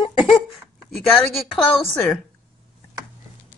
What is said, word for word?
You gotta get closer.